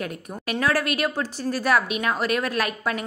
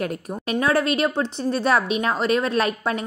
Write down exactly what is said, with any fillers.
கிடைக்கும். என்னோட வீடியோ பிடிச்சிருந்தது அப்படின்னா ஒரே ஒரு லைக் பண்ணுங்க.